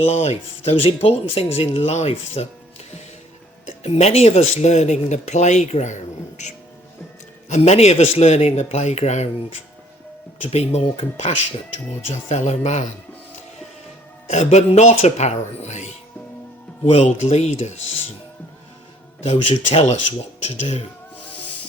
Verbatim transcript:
life, those important things in life that many of us learn in the playground, and many of us learn in the playground to be more compassionate towards our fellow man, uh, but not apparently world leaders, those who tell us what to do.